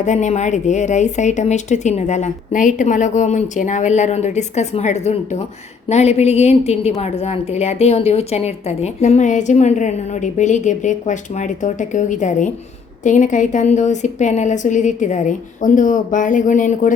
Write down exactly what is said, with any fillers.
ಅದನ್ನೇ ಮಾಡಿದೆ. Rice item ಎಷ್ಟು ತಿನ್ನೋದಲ್ಲ. ನೈಟ್ ಮಲಗುವ ಮುಂಚೆ ನಾವೆಲ್ಲರೊಂದು ಡಿಸ್ಕಸ್ ಮಾಡೋದುಂಟು, ನಾಳೆ ಬೆಳಿಗ್ಗೆ ಏನು ತಿಂಡಿ ಮಾಡೋದು ಅಂತೇಳಿ. ಅದೇ ಒಂದು ಯೋಚನೆ ಇರ್ತದೆ. ನಮ್ಮ ಯಜಮಾನರನ್ನು ನೋಡಿ ಬೆಳಿಗ್ಗೆ ಬ್ರೇಕ್ಫಾಸ್ಟ್ ಮಾಡಿ ತೋಟಕ್ಕೆ ಹೋಗಿದ್ದಾರೆ. ತೆಂಗಿನಕಾಯಿ ತಂದು ಸಿಪ್ಪೆಯನ್ನೆಲ್ಲ ಸುಲಿದಿಟ್ಟಿದ್ದಾರೆ. ಒಂದು ಬಾಳೆಗೊನೆಯನ್ನು ಕೂಡ